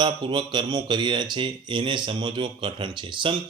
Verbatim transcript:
પૂર્વક કર્મો કરી રહ્યા છે એને સમજવો કઠણ છે. સંત